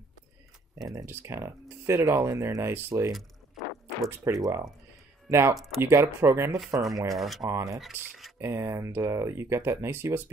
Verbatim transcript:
and then just kind of fit it all in there nicely. Works pretty well. Now, you've got to program the firmware on it, and uh, you've got that nice U S B